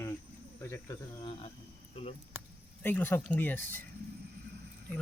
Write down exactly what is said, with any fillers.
ওই যে একটা তুলুন, এইগুলো সব কুড়িয়ে আসছে।